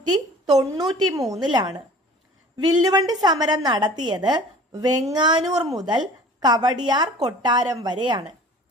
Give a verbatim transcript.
തൊണ്ണൂറ്റി മൂന്നിലാണ്. വില്ലുവണ്ടി സമരം നടത്തിയത് വെങ്ങാനൂർ മുതൽ കവടിയാർ കൊട്ടാരം വരെയാണ്.